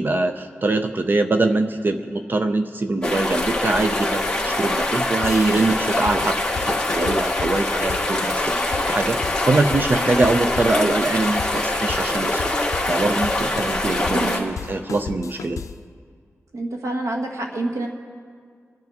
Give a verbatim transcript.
يبقى طريقة تقليدية بدل ما أنتِ تبقي مضطرة إن أنتِ تسيبي الموبايل جنبِك، عادي جدًا تليفونِك هيرن بصوت أعلى حتى على الموبايل حاجة، فما تبقيش محتاجة أو مضطرة أو قلقانة إن أنتِ ما تفتحيش عشان فبرضه ممكن تحاولي تخلصي من المشكلة دي. أنت فعلًا عندك حق، يمكن